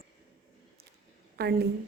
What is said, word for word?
आणि